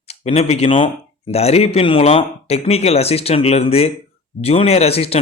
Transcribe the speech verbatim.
விண்ணப்பிக்கணும். இந்த அறிவிப்பின் மூலம் டெக்னிக்கல் அசிஸ்டண்ட்லேருந்து ஜூனியர் அசிஸ்டண்ட்